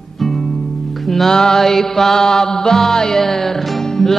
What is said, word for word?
Knajpa Bayer